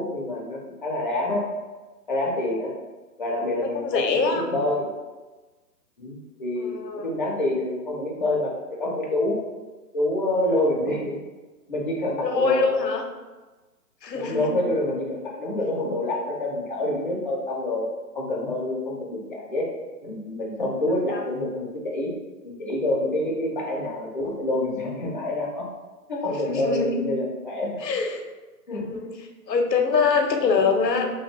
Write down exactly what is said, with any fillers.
Nhưng mà nó khá là đáng á, khá đáng tiền á, và đặc biệt là mình rẻ á. Bơi. Ừ. Thì nói chung đáng tiền thì mình không biết bơi mà phải có một cái chú chú lôi mình đi. Mình chỉ cần lôi luôn hả? Đúng, nói chung là mình chỉ cần đúng là có một độ lạnh cho mình thở được nước thôi, xong rồi không cần bơi luôn, không cần mình chạm chứ. Mình mình xong chú chạm của mình mình cứ chỉ mình chỉ vô cái cái cái bãi nào mà chú lôi mình sang cái bãi đó. Không cần bơi nên là khỏe. Uy tín á, chất lượng á.